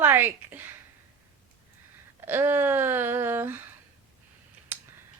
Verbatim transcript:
like, uh,